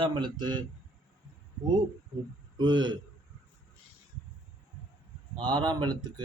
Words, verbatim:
எட்டாம் எழுத்து உ உப்பு. ஆறாம் எழுத்துக்கு